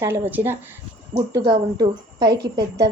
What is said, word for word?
తల వచ్చిన గుట్టుగా ఉంటూ పైకి పెద్ద